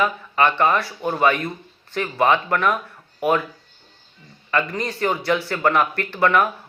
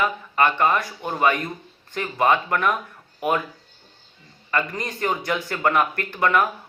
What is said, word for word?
आकाश और वायु से वात बना और अग्नि से और जल से बना पित्त बना